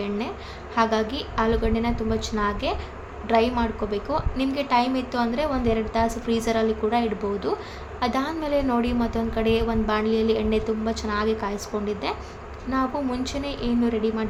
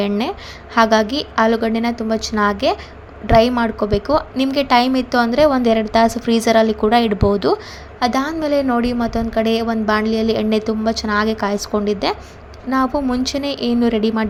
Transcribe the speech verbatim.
ಎಣ್ಣೆ. ಹಾಗಾಗಿ ಆಲೂಗಡ್ಡೆನ ತುಂಬ ಚೆನ್ನಾಗಿ ಡ್ರೈ ಮಾಡ್ಕೋಬೇಕು. ನಿಮಗೆ ಟೈಮ್ ಇತ್ತು ಅಂದರೆ ಒಂದೆರಡು ತಾಸು ಫ್ರೀಝರಲ್ಲಿ ಕೂಡ ಇಡ್ಬೋದು. ಅದಾದಮೇಲೆ ನೋಡಿ ಮತ್ತೊಂದು ಕಡೆ ಒಂದು ಬಾಣಲಿಯಲ್ಲಿ ಎಣ್ಣೆ ತುಂಬ ಚೆನ್ನಾಗಿ ಕಾಯಿಸ್ಕೊಂಡಿದ್ದೆ. ನಾವು ಮುಂಚೆನೇ ಏನು ರೆಡಿ ಮಾಡಿ